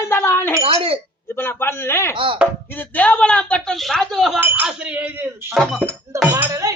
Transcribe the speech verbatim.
இப்ப நான் பாடல இது தேவலாம் பட்டம் ராஜகோபால் ஆசிரியர் எழுதியது. இந்த பாடலை